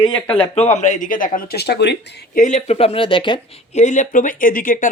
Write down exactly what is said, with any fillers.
এই একটা ল্যাপটপ আমরা এদিকে দেখানোর চেষ্টা করি। এই ল্যাপটপটা আপনারা দেখেন, এই ল্যাপটপে এদিকে একটা